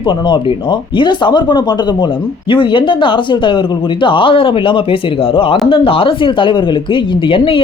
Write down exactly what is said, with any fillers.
பண்ணணும் அப்படின்னும் இதை சமர்ப்பணம் பண்றது மூலம் இவர் எந்தெந்த அரசியல் தலைவர்கள் குறித்து ஆதாரம் இல்லாம பேசியிருக்காரோ அந்தந்த அரசியல் தலைவர்களுக்கு இந்த எண்ணெய்